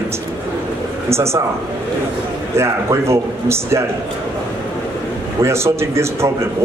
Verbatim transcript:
Ni sawa? Yeah, kwa hivyo msijali. We are sorting this problem.